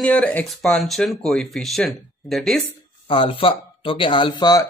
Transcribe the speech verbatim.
linear expansion coefficient, that is alpha. Okay, alpha